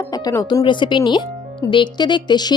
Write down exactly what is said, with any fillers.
একটা নতুন রেসিপি নিয়ে। দেখতে দেখতে